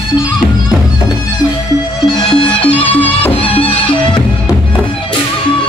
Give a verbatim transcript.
(no speech)